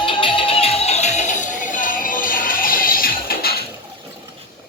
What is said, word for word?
(no speech)